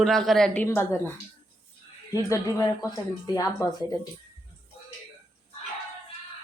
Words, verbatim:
না করে ডিম বাজে না ডিমের কথা কিন্তু আব্বা সেটা